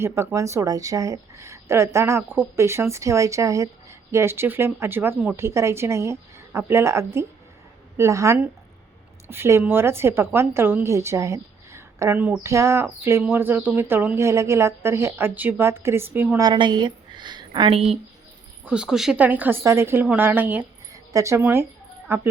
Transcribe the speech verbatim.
हे पकवान सोडायचे आहेत. तळताना खूप पेशन्स ठेवायचे आहेत. गॅसची फ्लेम अजिबात मोठी करायची नाही आहे. आपल्याला अगदी लहान फ्लेमवरच हे पकवान तळून घ्यायचे आहेत. कारण मोठ्या फ्लेमवर जर तुम्ही तळून घ्यायला गेलात तर हे अजिबात क्रिस्पी होणार नाही आहेत आणि खुसखुशीत आणि खस्ता देखील होणार नाही आहेत. त्याच्यामुळे